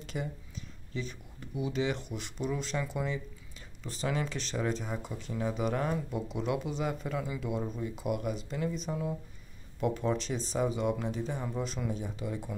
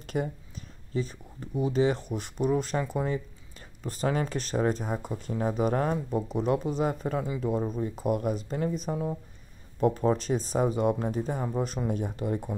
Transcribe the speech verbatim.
که یک عود خوشبو روشن کنید. دوستانی هم که شرایط حکاکی ندارن با گلاب و زعفران این دعا رو روی کاغذ بنویسن و با پارچه سبز آب ندیده همراهشون نگهداری کنن.